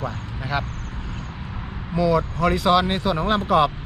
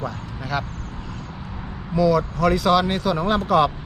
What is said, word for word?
กว่านะครับโหมด Horizon ในส่วนของลำประกอบ